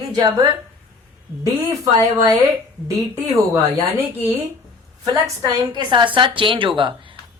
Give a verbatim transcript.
जब D five by D T होगा, यानी कि फ्लक्स टाइम के साथ साथ चेंज होगा।